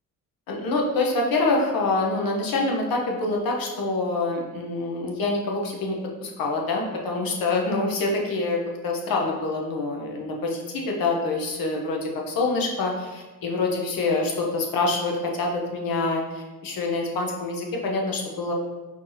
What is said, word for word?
Н ну, то есть, во-первых, а, ну, на начальном этапе было так, что, м, я никого к себе не подпускала, да, потому что, ну, все такие как-то странно было, ну, э, на позитиве, да, то есть, э, вроде как солнышко, и вроде все что-то спрашивают, хотят от меня, еще и на испанском языке. Понятно, что было